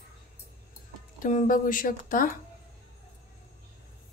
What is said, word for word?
तुम्ही बघू शकता